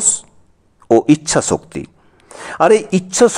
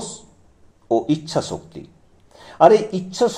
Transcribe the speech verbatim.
ও ইচ্ছা শক্তি। আর এই ইচ্ছা